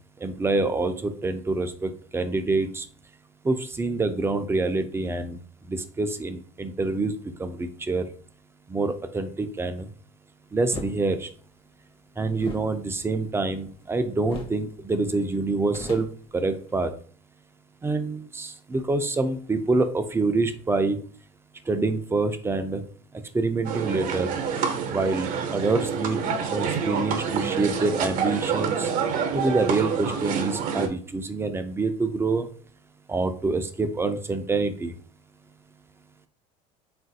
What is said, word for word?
Employers also tend to respect candidates who've seen the ground reality and discuss in interviews become richer, more authentic and less rehearsed. And you know, at the same time, I don't think there is a universal correct path. And s- because some people are flourished by studying first and experimenting later, while others need the experience to shape their ambitions. Maybe the real question is, are you choosing an M B A to grow or to escape uncertainty?